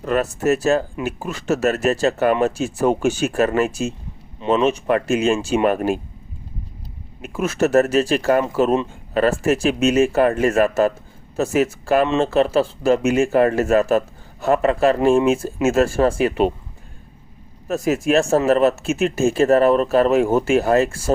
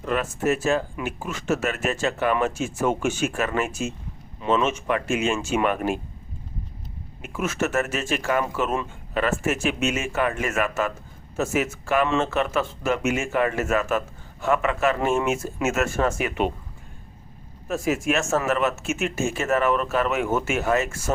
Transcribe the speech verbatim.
रस्त्याच्या निकृष्ट दर्जाच्या कामाची चौकशी करण्याची मनोज पाटील यांची मागणी। निकृष्ट दर्जाचे काम करून रस्त्याचे बिले काढले जातात, तसेच काम न करता सुद्धा बिले काढले जातात। हा प्रकार नेहमीच निदर्शनास येतो। तसेच या संदर्भात किती ठेकेदारावर कारवाई होते हा एक